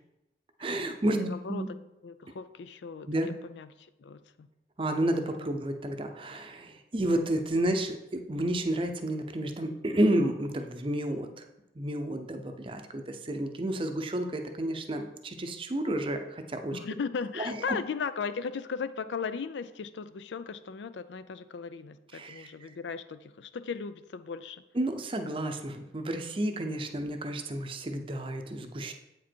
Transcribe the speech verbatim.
Или Может наоборот, они в духовке еще Да. более помягче делаются? А, ну надо попробовать тогда. И вот ты ты знаешь, э, мне еще нравится, мне, например, там так в мед мед добавлять, когда сырники. Ну, со сгущенкой это, конечно, чересчур уже, хотя очень Да, одинаково. Я те хочу сказать по калорийности, что сгущенка, что мед- одна и та же калорийность, поэтому уже выбирай, что те х что те любится больше. Ну, согласна. В России, конечно, мне кажется, мы всегда эту сгущ